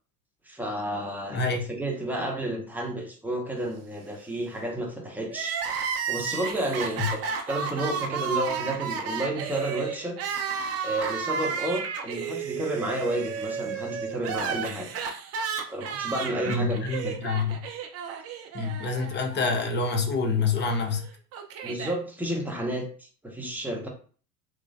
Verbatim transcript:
أيوه. فاتفاجئت بقى قبل الامتحان بأسبوع كده إن ده في حاجات ما اتفتحتش. وبس برضه يعني أنت بتتكلم في نقطة كده اللي هو حاجات الأونلاين فعلًا وحشة، آآ لسبب آه، إن ما حدش بيتابع معايا واجب مثلًا، ما حدش بيتابع معايا أي حاجة، فأنا ما كنتش باعمل أي حاجة إمم، من الحاجات أكيد دي. آه. إمم، لازم تبقى أنت اللي هو مسؤول، مسؤول عن نَفْسك. بالضبط، ما فيش امتحانات، ما فيش